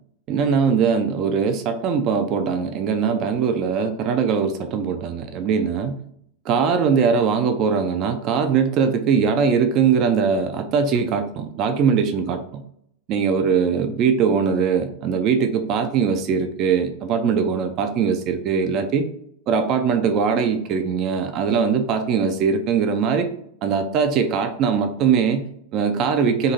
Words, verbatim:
என்னன்னா வந்து அந்த ஒரு சட்டம் ப போட்டாங்க. எங்கன்னா பெங்களூர்ல கர்நாடகால ஒரு சட்டம் போட்டாங்க. எப்படின்னா, கார் வந்து யாரோ வாங்க போறாங்கன்னா, கார் நிறுத்துறதுக்கு இடம் இருக்குங்கிற அந்த அத்தாட்சிய காட்டணும். டாக்குமெண்டேஷன் காட்டணும். நீங்க ஒரு வீட்டு ஓனரு, அந்த வீட்டுக்கு பார்க்கிங் வசதி இருக்கு. அபார்ட்மெண்ட்டுக்கு ஓனர் பார்க்கிங் வசதி இருக்கு. இல்லாட்டி ஒரு அபார்ட்மெண்ட்டுக்கு வாடகைக்கு இருக்கீங்க. அதுல வந்து பார்க்கிங் வசதி இருக்குங்கிற மாரி அந்த அத்தாட்சிய காட்டுனா மட்டுமே, அ கார் விக்கல